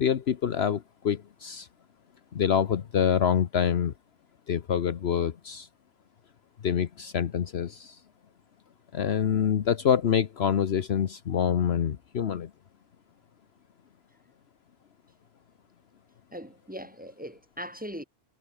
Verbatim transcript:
Real people have quicks. They laugh at the wrong time. They forget words. They mix sentences, and that's what make conversations warm and human. I think. Uh, yeah, it actually